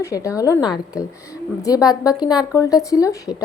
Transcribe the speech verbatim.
সেটা হলো নারকেল। যে বাদবাকি নারকেলটা ছিল সেটা